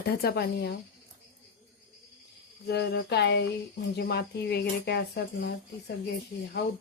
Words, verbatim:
गठाचा पानिया. जर काय म्हणजे माती वगैरे काय असतात ना ती सगळी अशी हाऊत